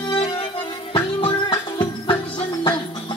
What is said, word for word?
(no speech)